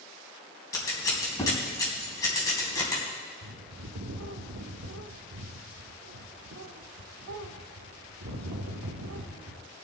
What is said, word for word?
(no speech)